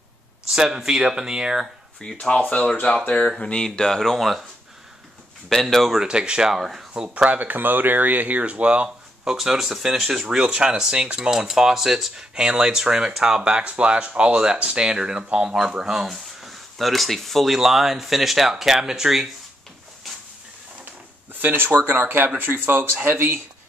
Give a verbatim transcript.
seven feet up in the air for you tall fellers out there who need uh, who don't want to bend over to take a shower. A little private commode area here as well. Folks, notice the finishes: real china sinks, Moen faucets, hand-laid ceramic tile backsplash, all of that standard in a Palm Harbor home. Notice the fully lined, finished out cabinetry. The finish work in our cabinetry, folks, heavy